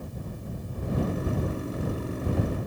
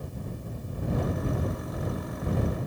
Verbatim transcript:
(no speech)